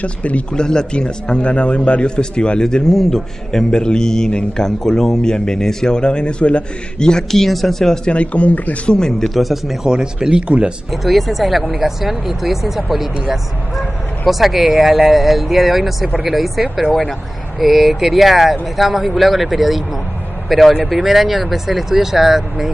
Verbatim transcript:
Muchas películas latinas han ganado en varios festivales del mundo, en Berlín, en Cannes, Colombia, en Venecia, ahora Venezuela, y aquí en San Sebastián hay como un resumen de todas esas mejores películas. Estudié Ciencias de la Comunicación y estudié Ciencias Políticas, cosa que al, al día de hoy no sé por qué lo hice, pero bueno, eh, quería, estaba más vinculado con el periodismo, pero en el primer año que empecé el estudio ya me di